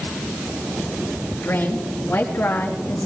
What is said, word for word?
Drain, wipe dry, and